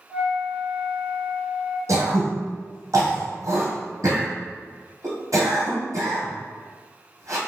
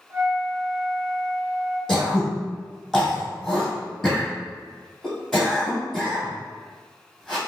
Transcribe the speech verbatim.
(no speech)